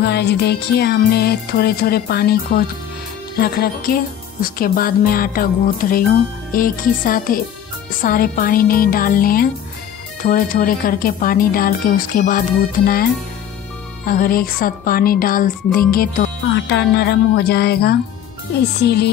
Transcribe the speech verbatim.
Guys देखिए हमने थोड़े थोड़े पानी को रख रख के उसके बाद मैं आटा गूंथ रही हूँ। एक ही साथ सारे पानी नहीं डालने हैं, थोड़े थोड़े करके पानी डाल के उसके बाद गूंथना है। अगर एक साथ पानी डाल देंगे तो आटा नरम हो जाएगा, इसीलिए